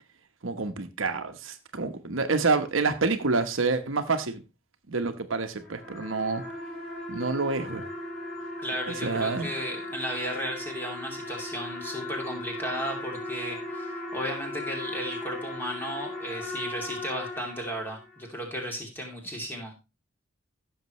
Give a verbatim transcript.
como complicados. Como, o sea, en las películas se ve más fácil de lo que parece, pues, pero no, no lo es, güey. Claro, O yo creo sea, que en la vida real sería una situación súper complicada porque obviamente que el, el cuerpo humano eh, sí resiste bastante, la verdad. Yo creo que resiste muchísimo.